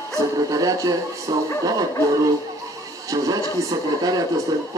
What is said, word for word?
W sekretariacie są do odbioru książeczki. Sekretariat to jest ten